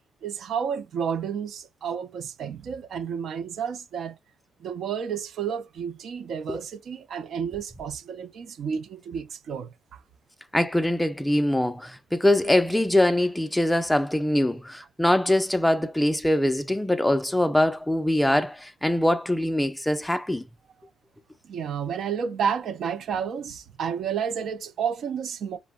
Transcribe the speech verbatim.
is how it broadens our perspective and reminds us that the world is full of beauty, diversity, and endless possibilities waiting to be explored. I couldn't agree more because every journey teaches us something new, not just about the place we're visiting, but also about who we are and what truly makes us happy. Yeah, when I look back at my travels, I realize that it's often the small